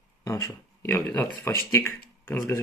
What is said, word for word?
Așa. Ia uite, dat faci tic, când îți găsești